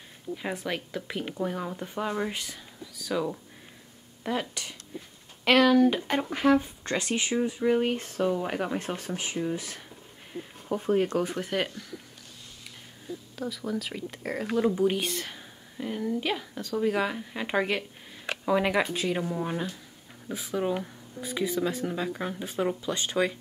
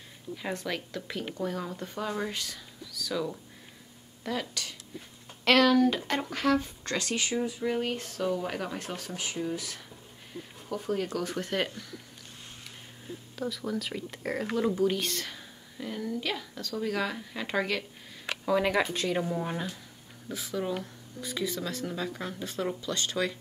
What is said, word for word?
It has like the pink going on with the flowers. So that. And I don't have dressy shoes really, so I got myself some shoes. Hopefully it goes with it. Those ones right there, little booties. And yeah, that's what we got at Target. Oh, and I got Jada Moana. This little, excuse the mess in the background, this little plush toy.